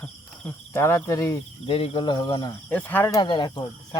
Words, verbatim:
তাড়াতাড়ি, দেরি করলে হবে না। এ সাড়ে না রাখো।